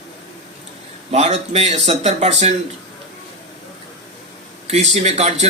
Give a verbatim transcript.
भारत में सत्तर परसेंट कृषि में कार्य